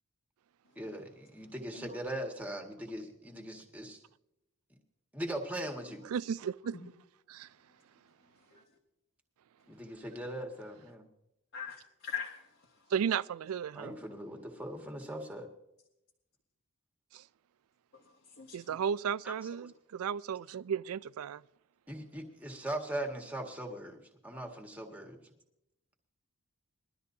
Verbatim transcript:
Yeah, you think it's shake that ass time. You think it's you think it's, it's you think I'm playing with you. Chrissy said, You think it's shake that ass time, yeah. So you're not from the hood, I huh? ain't from the hood. What the fuck? I'm from the south side. Is the whole south side hood? Because I was told it was getting gentrified. You, you, it's south side and the south suburbs. I'm not from the suburbs.